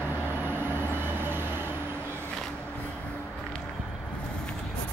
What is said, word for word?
(no speech)